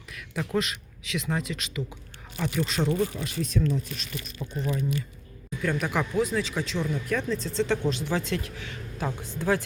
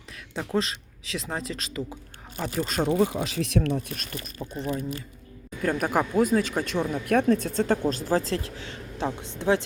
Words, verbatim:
Також шістнадцять штук. А трьохшарових аж вісімнадцять штук в пакуванні. Прям така позначка, Чорна п'ятниця. Це також з двадцять, так, з двадцять